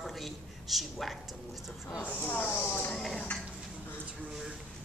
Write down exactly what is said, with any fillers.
She whacked him with a ruler.